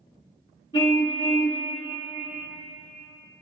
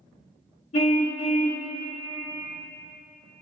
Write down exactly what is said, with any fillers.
(no speech)